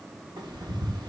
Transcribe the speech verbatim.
(no speech)